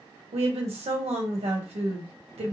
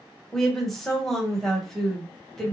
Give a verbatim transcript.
We had been so long without food that